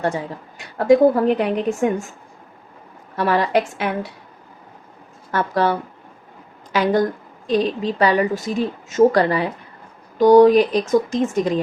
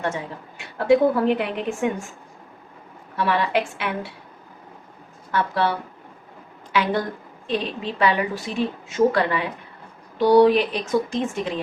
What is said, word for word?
आ जाएगा। अब देखो हम ये कहेंगे कि सिंस हमारा एक्स एंड आपका angle A B parallel to C D show करना है, तो ये एक सौ तीस डिग्री है।